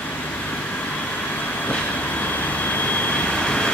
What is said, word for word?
(no speech)